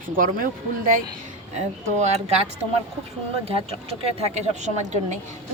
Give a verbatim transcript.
গরমেও ফুল দেয়, তো আর গাছ তোমার খুব সুন্দর ঝাঁ চকচকে থাকে সব সময়ের জন্যেই।